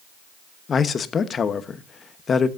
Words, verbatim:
I suspect, however, that it